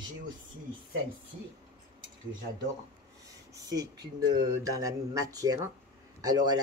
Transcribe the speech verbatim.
J'ai aussi celle-ci, que j'adore. C'est une dans la matière. Alors, elle a